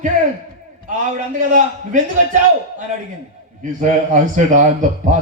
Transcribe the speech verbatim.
ఆవిడ అంది కదా, నువ్వెందుకు వచ్చావు అని అడిగింది. He said, I said, I am the pastor.